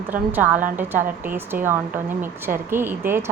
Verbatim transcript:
మాత్రం చాలా అంటే చాలా టేస్టీగా ఉంటుంది మిక్చర్కి. ఇదే